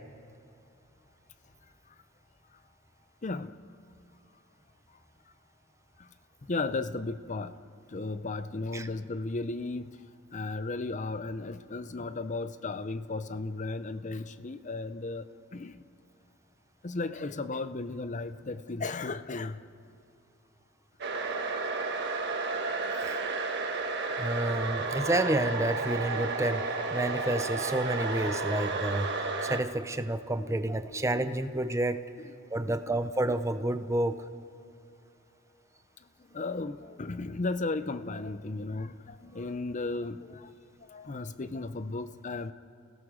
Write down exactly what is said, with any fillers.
Yeah, yeah, that's the big part. Uh, part, you know, that's the really, uh, really are, and it- it's not about starving for some grand intentionally, and uh, it's like it's about building a life that feels good to you. Um, exactly, and that feeling would can manifest in so many ways, like the satisfaction of completing a challenging project or the comfort of a good book. Um, that's a very compelling thing, you know. And uh, uh, speaking of a books, uh,